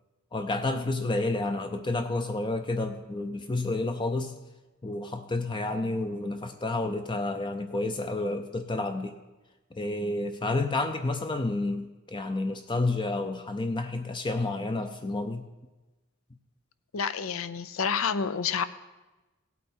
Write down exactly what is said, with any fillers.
ورجعتها بفلوس قليلة، يعني أنا جبت لها كورة صغيرة كده ب- بفلوس قليلة خالص، وحطيتها يعني ونفختها ولقيتها يعني كويسة أوي وفضلت ألعب بيها. إيه، فهل أنت عندك مثلا يعني نوستالجيا أو حنين ناحية أشياء معينة في الماضي؟ لا يعني الصراحة مش عارفة.